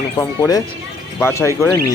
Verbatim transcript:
Confirm করে বাছাই করে নিই।